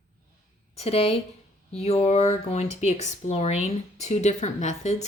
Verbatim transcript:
Today, you're going to be exploring two different methods